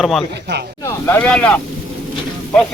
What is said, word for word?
माल